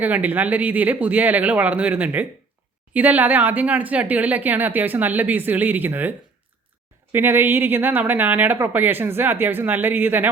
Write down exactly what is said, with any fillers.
കണ്ടില്ല നല്ല രീതിയിൽ പുതിയ ഇലകൾ വളർന്നു വരുന്നുണ്ട്. ഇതല്ലാതെ ആദ്യം കാണിച്ച ചട്ടികളിലൊക്കെയാണ് അത്യാവശ്യം നല്ല പീസുകൾ ഇരിക്കുന്നത്. പിന്നെ അത് ഈ ഇരിക്കുന്ന നമ്മുടെ നാനയുടെ പ്രൊപ്പഗേഷൻസ് അത്യാവശ്യം നല്ല രീതിയിൽ തന്നെ